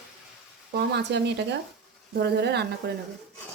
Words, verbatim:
কম আছে আমি এটাকে ধরে ধরে রান্না করে নেব।